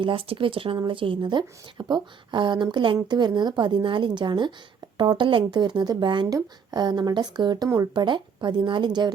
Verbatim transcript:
Elastic വെച്ചിട്ടാണ് നമ്മൾ ചെയ്യുന്നത്. അപ്പോൾ നമുക്ക് ലെങ്ത്ത് വരുന്നത് പതിനാല് ഇഞ്ചാണ്. ടോട്ടൽ ലെങ്ത്ത് വരുന്നത് ബാൻഡും നമ്മുടെ സ്കേർട്ടും ഉൾപ്പെടെ പതിനാല് ഇഞ്ചാണ്.